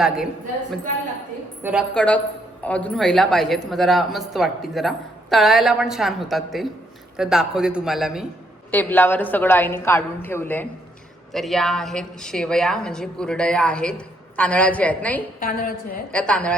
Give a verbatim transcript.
लागेल, जरा कडक अजून व्हायला पाहिजेत, मग जरा मस्त वाटतील, जरा तळायला पण छान होतात ते. तर दाखवते तुम्हाला मी. टेबलावर सगळं आईने काढून ठेवलंय. तर या आहेत शेवया, म्हणजे कुरडया आहेत, तांदळाच्या आहेत नाही, तांदळाच्या आहेत, त्या तांदळा